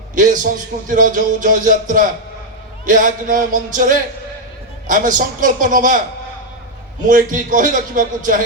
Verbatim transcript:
ଏ ସଂସ୍କୃତିର ଯୋଉ ଜୟଯାତ୍ରା ଏ ଆଗ୍ନେୟ ମଞ୍ଚରେ ଆମେ ସଂକଳ୍ପ ନବା। ମୁଁ ଏଠି କହି ରଖିବାକୁ ଚାହେଁ